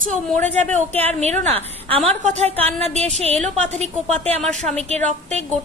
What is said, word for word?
ও মরে যাবে, ওকে আর মেরো না। আমার কথায় কান্না দিয়ে সে এলো পাথারি কোপাতে আমার স্বামীকে রক্তে